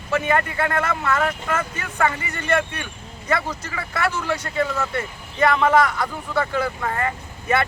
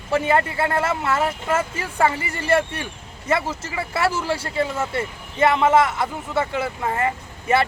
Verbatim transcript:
पण या ठिकाणाला महाराष्ट्रातील सांगली जिल्ह्यातील या गोष्टीकडे का दुर्लक्ष केलं जाते हे आम्हाला अजून सुद्धा कळत नाही. या